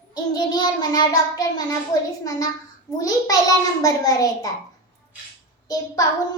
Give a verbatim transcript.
Engineer म्हणा, doctor म्हणा, police म्हणा, मुली पहिल्या नंबरवर येतात. ते पाहून